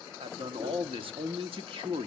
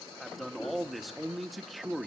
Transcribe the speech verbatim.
have done all this only to cure